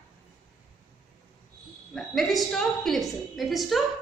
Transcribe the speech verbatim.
Mephisto Philips Mephisto